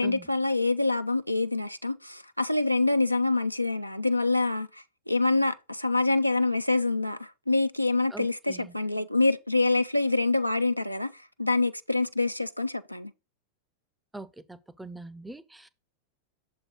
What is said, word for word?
హ్మ్. రెండిటి వల్ల ఏది లాభం? ఏది నష్టం? అసలు ఇవి రెండు నిజంగా మంచిదేనా? దీనివల్ల ఏమన్నా సమాజానికి ఏదైనా మెసేజ్ ఉందా? మీకు ఏమన్నా తెలిస్తే ఓకే. చెప్పండి. లైక్ మీరు రియల్ లైఫ్‌లో ఇవి రెండు వాడింటారు గదా! దాన్ని ఎక్స్‌పీరియన్స్ బేస్ చేసుకొని చెప్పండి. ఓకే. తప్పకుండా అండి.